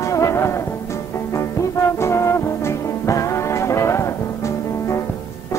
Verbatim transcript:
(no speech)